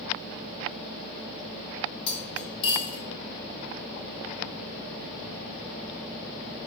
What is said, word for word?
(no speech)